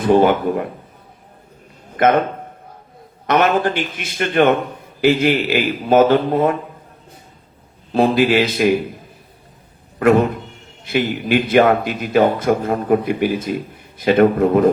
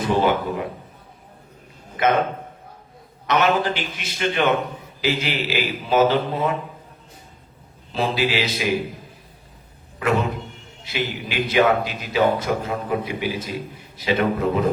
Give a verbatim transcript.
সৌভাগ্যবান, কারণ আমার মতো নিকৃষ্ট জন এই যে এই মদনমোহন মন্দিরে এসে প্রভুর সেই নির্যাতন তিথিতে অংশগ্রহণ করতে পেরেছি, সেটাও প্রভুর